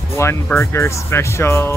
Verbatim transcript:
One burger special.